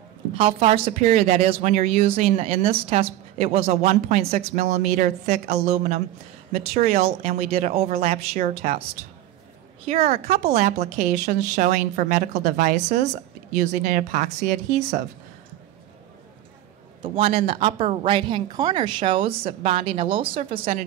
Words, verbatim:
How far superior that is when you're using, in this test, it was a one point six millimeter thick aluminum material, and we did an overlap shear test. Here are a couple applications showing for medical devices using an epoxy adhesive. The one in the upper right-hand corner shows that bonding a low surface energy